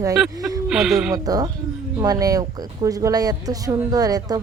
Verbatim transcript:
হয় মধুর মতো। মানে কুচগুলা এত সুন্দর, এত